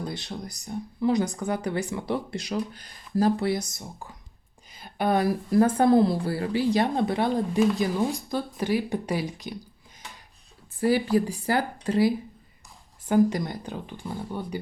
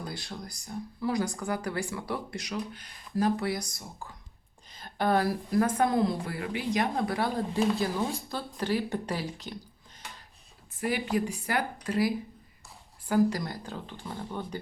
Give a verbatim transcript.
залишилося. Можна сказати, весь моток пішов на поясок. На самому виробі я набирала дев'яносто три петельки. Це п'ятдесят три сантиметри. Тут в мене було